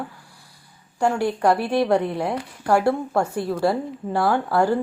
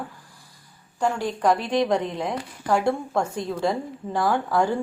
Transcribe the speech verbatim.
தன்னுடைய கவிதை வரியில கடும் பசியுடன் நான் அருந்த